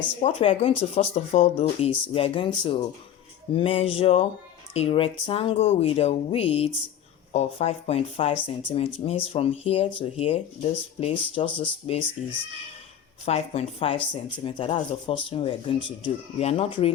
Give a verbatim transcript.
What we are going to first of all do is we are going to measure a rectangle with a width of five point five centimeters. Means from here to here, this place, just this space is five point five centimeters. That's the first thing we are going to do. We are not really